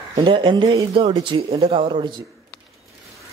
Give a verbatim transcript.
എൻ്റെ എൻ്റെ ഇത് ഒടിച്ച് എൻ്റെ കവർ ഒടിച്ച്